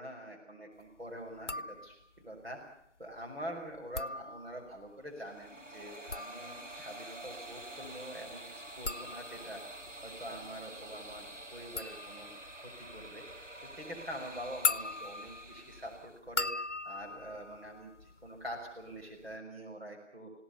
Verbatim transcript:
না এখন এখন করেও না, এটা সত্যি কথা। তো আমার ওরা ওনারা ভালো করে জানেন যে আমি স্বাধীনতা বোধ করলেও এমন কিছু করবো না যেটা হয়তো আমার অথবা আমার পরিবারের কোনো ক্ষতি করবে। তো সেক্ষেত্রে আমার বাবা মা আমাকে অনেক বেশি সাপোর্ট করে। আর মানে আমি যে কোনো কাজ করলে সেটা নিয়ে ওরা একটু